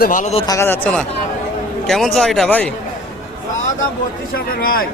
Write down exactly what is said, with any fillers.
ভালো তো থাকা যাচ্ছে না। কেমন চা এটা ভাই?